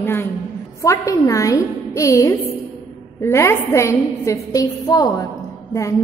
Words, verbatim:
nine. forty-nine is less than fifty-four. Then